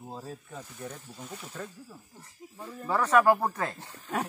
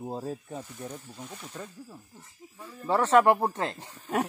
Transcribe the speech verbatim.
Dua red kah, tiga red bukan kok putrek juga. Baru siapa putrek?